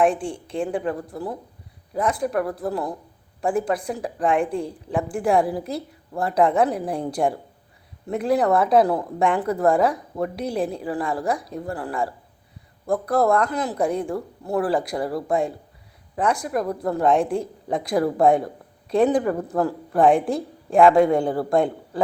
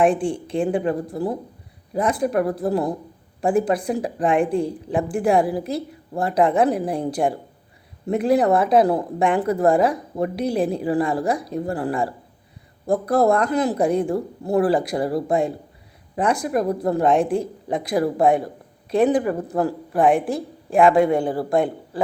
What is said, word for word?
రాయితీ కేంద్ర ప్రభుత్వము, రాష్ట్ర ప్రభుత్వము పది పర్సెంట్ రాయితీ లబ్ధిదారునికి వాటాగా నిర్ణయించారు. మిగిలిన వాటాను బ్యాంకు ద్వారా వడ్డీ లేని రుణాలుగా ఇవ్వనున్నారు. ఒక్కో వాహనం ఖరీదు మూడు లక్షల రూపాయలు. రాష్ట్ర ప్రభుత్వం రాయితీ లక్ష రూపాయలు. కేంద్ర ప్రభుత్వం రాయితీ యాభై వేల రూపాయలు.